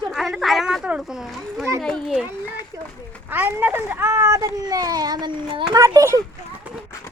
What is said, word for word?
അതിന്റെ തല മാത്രം കൊടുക്കുന്നു. അയ്യേ അതന്നെ അതന്നെ അതന്നെ